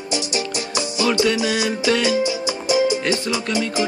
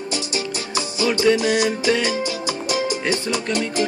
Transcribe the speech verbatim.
por tenerte, es lo que mi corazón